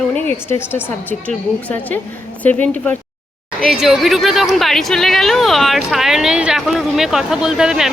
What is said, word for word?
অনেক extra extra সাবজেক্টের books আছে সেভেন্টি পার্সেন্ট। এই যে অভিরূপরা তখন বাড়ি চলে গেল আর সায়নের এখনও রুমে কথা বলতে হবে ম্যাম